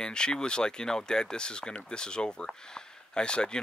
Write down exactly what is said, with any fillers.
And she was like, you know, Dad, this is gonna, this is over. I said, you know.